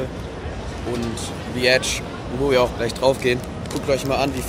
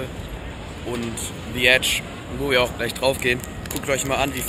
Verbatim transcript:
und The Edge, wo wir auch gleich drauf gehen. Guckt euch mal an, wie